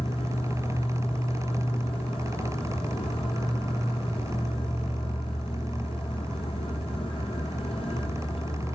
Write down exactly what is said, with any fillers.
(no speech)